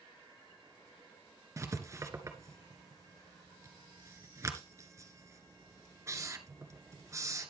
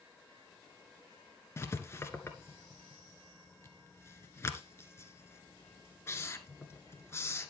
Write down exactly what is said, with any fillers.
(no speech)